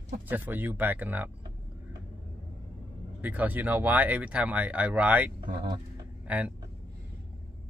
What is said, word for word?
just for you backing up. Because you know why? Every time I, I ride uh-huh. and